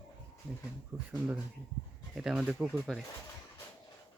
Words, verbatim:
দেখেন খুব সুন্দর আর কি। এটা আমাদের পুকুর পাড়ে।